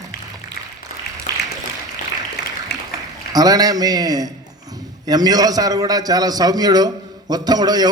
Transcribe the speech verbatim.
అలానే మీ MEO sir కూడా చాలా సౌమ్యుడు, ఉత్తముడు.